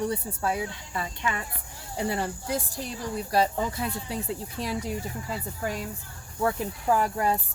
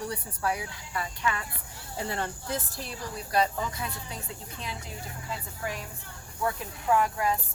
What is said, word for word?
Louis-inspired uh, cats. And then on this table, we've got all kinds of things that you can do, different kinds of frames, work in progress.